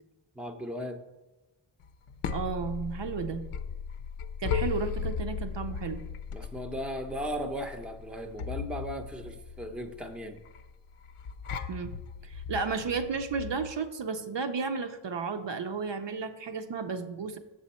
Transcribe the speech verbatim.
لعبد الوهاب. اه حلو ده، كان حلو، رحت اكلت هناك كان طعمه حلو. بس ما هو ده ده اقرب واحد لعبد الوهاب، وبلبع بقى مفيش غير غير بتاع ميامي. مم. لا مشويات مش مش ده شوتس، بس ده بيعمل اختراعات بقى، اللي هو يعمل لك حاجه اسمها بسبوسه